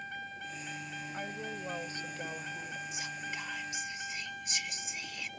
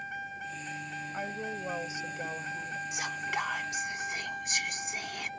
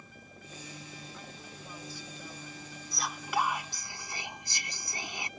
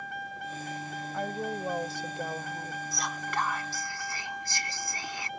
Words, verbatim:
I will well, said Galahad. Sometimes the things you see